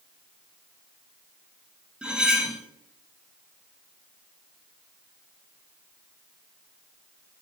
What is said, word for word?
(no speech)